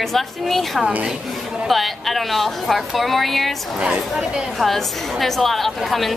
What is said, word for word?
There's left in me, um, but I don't know for four more years because there's a lot of up and coming